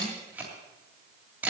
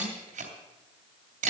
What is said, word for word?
(no speech)